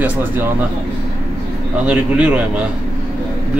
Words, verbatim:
Кресло сделано, оно регулируемое.